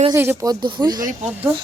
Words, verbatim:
এই যে পদ্ম ফুল, পদ্ম